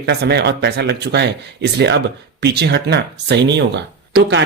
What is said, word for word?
का समय और पैसा लग चुका है, इसलिए अब पीछे हटना सही नहीं होगा। तो